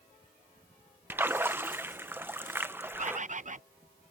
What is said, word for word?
(no speech)